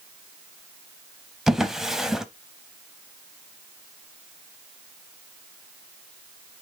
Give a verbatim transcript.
(no speech)